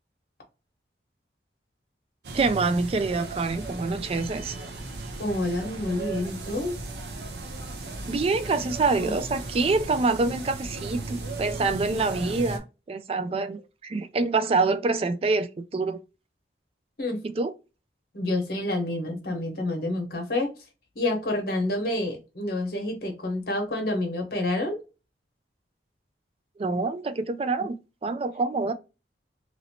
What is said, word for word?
¿Qué más, mi querida Karen? ¿Cómo anocheces? Hola, muy bien, ¿y tú? Bien, gracias a Dios. Aquí tomándome un cafecito, pensando en la vida, pensando en el pasado, el presente y el futuro. Mm, ¿Y tú? Yo estoy en las mismas, también tomándome un café y acordándome, no sé si te he contado cuando a mí me operaron. No, ¿de qué te operaron? ¿Cuándo? ¿Cómo?